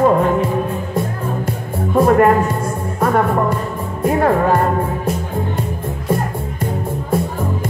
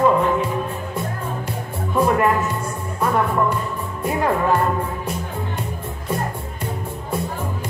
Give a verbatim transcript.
Hover dance on a boat in a land.